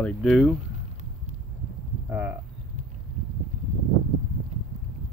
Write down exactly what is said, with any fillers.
They do. Uh,